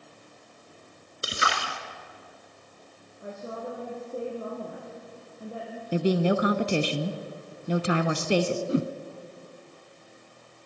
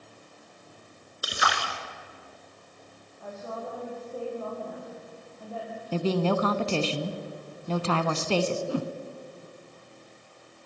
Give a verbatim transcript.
There being no competition, no time or space.